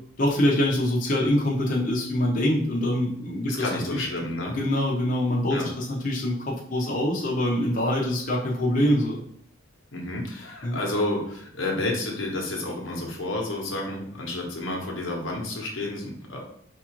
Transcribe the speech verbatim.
doch vielleicht gar nicht so sozial inkompetent ist, wie man denkt. Und dann ist gar nicht so schlimm, ne? Genau, genau. Man baut ja. sich das natürlich so im Kopf groß aus, aber in Wahrheit ist es gar kein Problem. So. Mhm. Also äh, hältst du dir das jetzt auch immer so vor, sozusagen, anstatt immer vor dieser Wand zu stehen,